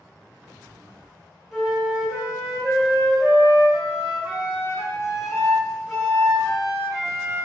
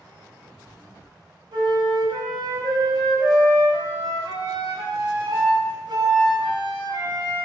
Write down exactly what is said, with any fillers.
(no speech)